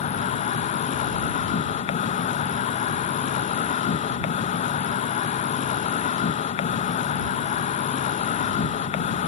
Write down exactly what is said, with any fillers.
(no speech)